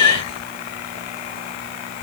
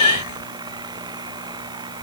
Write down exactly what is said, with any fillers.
(no speech)